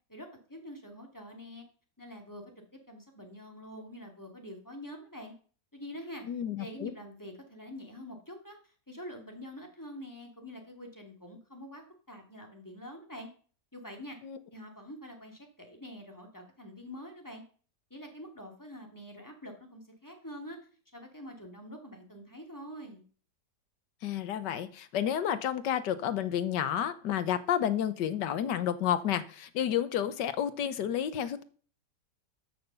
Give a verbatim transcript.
thì rất là thiếu nhân sự hỗ trợ nè, nên là vừa phải trực tiếp chăm sóc bệnh nhân luôn, cũng như là vừa phải điều phối nhóm á bạn. Tuy nhiên đó ha, Ừm, thì đồng cái nhịp ý. làm việc có thể là nó nhẹ hơn một chút đó, thì số lượng bệnh nhân nó ít hơn nè, cũng như là cái quy trình cũng không có quá phức tạp như là bệnh viện lớn đó bạn. Dù vậy nha, Ừm. thì họ vẫn phải là quan sát kỹ nè, rồi hỗ trợ các thành viên mới nữa bạn. Chỉ là cái mức độ phối hợp nè, rồi áp lực nó cũng sẽ khác hơn á, so với cái môi trường đông đúc mà bạn từng thấy thôi. À, ra vậy. Vậy nếu mà trong ca trực ở bệnh viện nhỏ mà gặp á, bệnh nhân chuyển đổi nặng đột ngột nè, điều dưỡng trưởng sẽ ưu tiên xử lý theo thứ